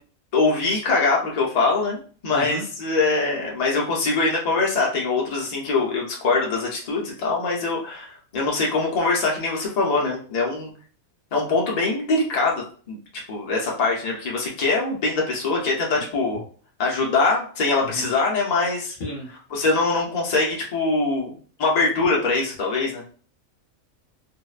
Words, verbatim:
ouvir e cagar pro que eu falo, né? Uhum. Mas, é, mas eu consigo ainda conversar. Tem outros, assim, que eu, eu discordo das atitudes e tal, mas eu, eu não sei como conversar, que nem você falou, né? É um, é um ponto bem delicado, tipo, essa parte, né? Porque você quer o bem da pessoa, quer tentar, tipo, ajudar sem ela Uhum. precisar, né? Mas Sim. você não, não consegue, tipo, uma abertura pra isso, talvez, né?